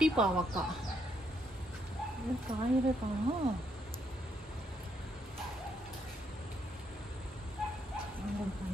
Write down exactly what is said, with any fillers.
குட்டி பாவக்காய் காயவே காணும்.